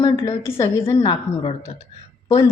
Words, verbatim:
म्हटलं की सगळेजण नाक मुरडतात, पण